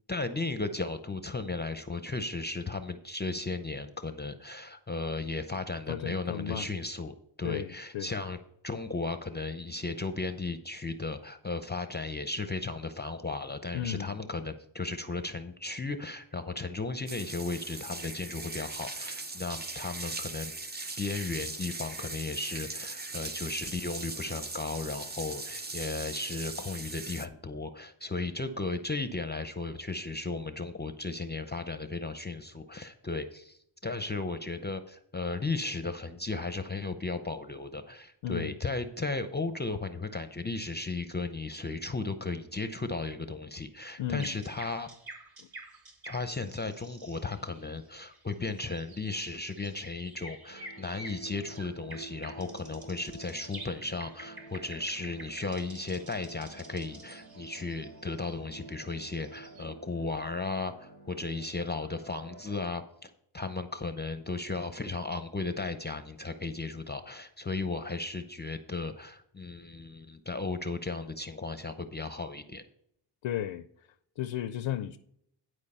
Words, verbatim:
但另一个角度侧面来说，确实是他们这些年可能，呃，也发展的没发展有那么的比较慢。迅速。对，对对像中国啊，可能一些周边地区的呃发展也是非常的繁华了，但是他嗯们可能就是除了城区，然后城中心的一些位置，他们的建筑会比较好。那他们可能边缘地方可能也是，呃，就是利用率不是很高，然后也是空余的地很多，所以这个这一点来说，确实是我们中国这些年发展的非常迅速，对。但是我觉得，呃，历史的痕迹还是很有必要保留的。对，嗯在在欧洲的话，你会感觉历史是一个你随处都可以接触到的一个东西，但嗯是它发现在中国，它可能会变成历史是变成一种难以接触的东西，然后可能会是在书本上，或者是你需要一些代价才可以你去得到的东西，比如说一些呃古玩儿啊，或者一些老的房子啊，他们可能都需要非常昂贵的代价，你才可以接触到。所以我还是觉得，嗯，在欧洲这样的情况下会比较好一点。对，就是就像你